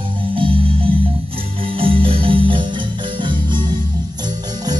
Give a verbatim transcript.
(no speech)